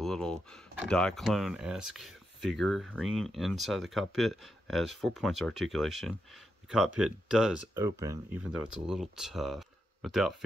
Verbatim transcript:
A little Diaclone-esque figurine inside the cockpit. It has four points of articulation. The cockpit does open, even though it's a little tough. Without